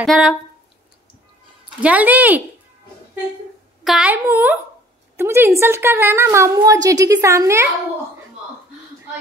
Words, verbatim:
जरा जल्दी। काय मुँह, तुम मुझे इंसल्ट कर रहा है ना मामू और जेठी के सामने।